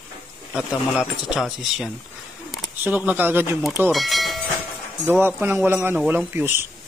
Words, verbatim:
at uh, malapit sa chassis yan. Sunok na kaagad yung motor. Gawa pa ng walang ano, walang fuse.